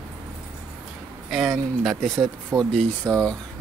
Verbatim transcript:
And that is it for this uh,